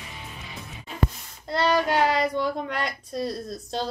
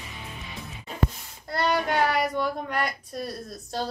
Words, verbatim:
Hello guys, welcome back to, is it still